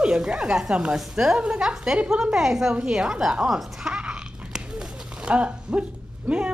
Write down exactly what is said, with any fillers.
Your girl got so much stuff. Look, I'm steady pulling bags over here. My little arms tired. Uh, what, ma'am?